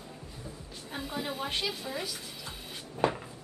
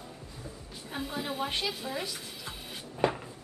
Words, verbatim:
I'm gonna wash it first.